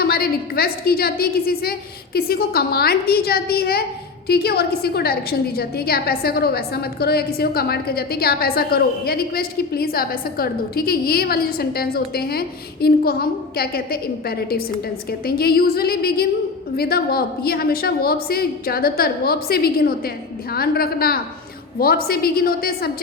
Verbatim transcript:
हमारे रिक्वेस्ट की जाती है किसी से, किसी को कमांड दी जाती है, ठीक है, और किसी को डायरेक्शन दी जाती है कि आप ऐसा करो वैसा मत करो, या किसी को कमांड की जाती है कि आप ऐसा करो, या रिक्वेस्ट की प्लीज़ आप ऐसा कर दो, ठीक है। ये वाले जो सेंटेंस होते हैं इनको हम क्या कहते हैं, इम्पेरेटिव सेंटेंस कहते हैं। ये usually begin with a verb, ये हमेशा वर्ब से, ज़्यादातर वर्ब से बिगिन होते हैं, ध्यान रखना, वर्ब से बिगिन होते हैं, सब्जेक्ट